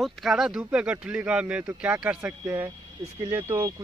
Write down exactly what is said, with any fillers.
बहुत कड़ा धूप है गठुली गांव में, तो क्या कर सकते हैं, इसके लिए तो कुछ